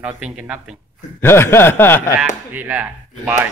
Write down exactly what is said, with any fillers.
No thinking nothing. Relax, relax. Bye.